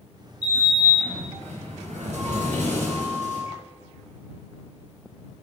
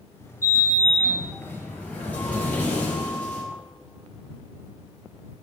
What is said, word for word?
(no speech)